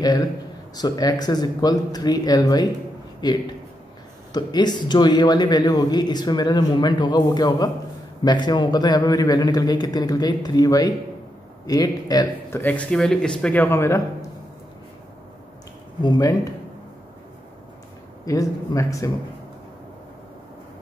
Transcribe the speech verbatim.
L, so x is equal three L by eight. तो इस जो ये वाली वैल्यू होगी इसमें मेरा जो मूवमेंट होगा वो क्या होगा, मैक्सिमम होगा। तो यहाँ पे मेरी वैल्यू निकल गई, कितनी निकल गई, थ्री बाई एट एल। तो x की वैल्यू इस पे क्या होगा, मेरा मूवमेंट इज मैक्सिमम।